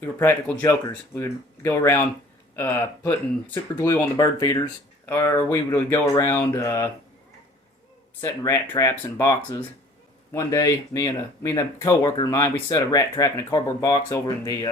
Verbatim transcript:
we were practical jokers. We would go around uh, putting super glue on the bird feeders, or we would go around uh, setting rat traps in boxes. One day, me and a me and a coworker of mine, we set a rat trap in a cardboard box over in the uh,